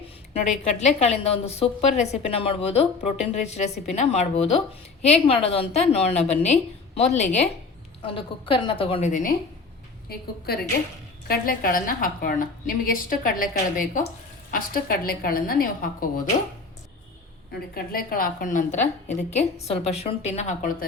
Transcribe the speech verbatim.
ನೋಡಿ ಕಡಲೆಕಾಳಿಂದ ಒಂದು ಸೂಪರ್ ರೆಸಿಪಿನ ಮಾಡ್ಬೋದು, ಪ್ರೋಟೀನ್ ರಿಚ್ ರೆಸಿಪಿನ ಮಾಡ್ಬೋದು. ಹೇಗೆ ಮಾಡೋದು ಅಂತ ನೋಡೋಣ ಬನ್ನಿ. ಮೊದಲಿಗೆ ಒಂದು ಕುಕ್ಕರ್ನ ತೊಗೊಂಡಿದ್ದೀನಿ. ಈ ಕುಕ್ಕರಿಗೆ ಕಡಲೆಕಾಳನ್ನು ಹಾಕೋಣ. ನಿಮಗೆ ಎಷ್ಟು ಕಡಲೆಕಾಳು ಬೇಕೋ ಅಷ್ಟು ಕಡಲೆಕಾಳನ್ನು ನೀವು ಹಾಕೋಬೋದು. ನೋಡಿ ಕಡಲೆಕಾಳು ಹಾಕೊಂಡ ನಂತರ ಇದಕ್ಕೆ ಸ್ವಲ್ಪ ಶುಂಠಿನ ಹಾಕೊಳ್ತಾ